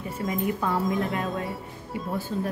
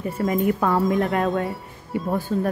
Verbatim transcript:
जैसे मैंने ये पाम में लगाया हुआ है, ये बहुत सुंदर